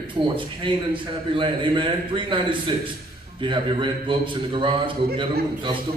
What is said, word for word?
towards Canaan's happy land. Amen. three ninety-six. If you have your red books in the garage, go get them and dust them.